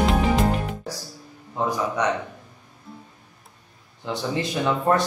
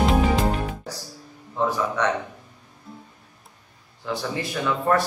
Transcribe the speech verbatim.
horizontal. So submission of force